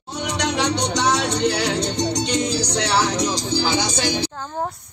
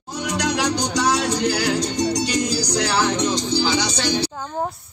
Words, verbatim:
Estamos